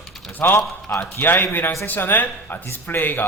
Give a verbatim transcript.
그래서 아, 디아이브이랑 섹션은 아, 디스플레이가